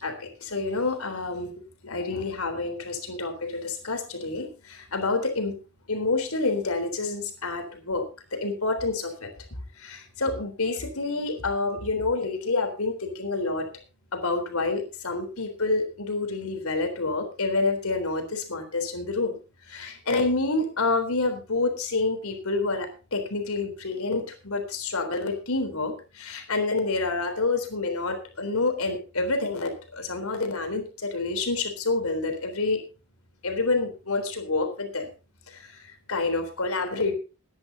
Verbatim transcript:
Okay, so you know, um, I really have an interesting topic to discuss today about the em- emotional intelligence at work, the importance of it. So basically, um, you know, lately I've been thinking a lot about why some people do really well at work, even if they are not the smartest in the room. And I mean, uh, we have both seen people who are technically brilliant but struggle with teamwork, and then there are others who may not know and everything, but somehow they manage the relationship so well that every everyone wants to work with them, kind of collaborate.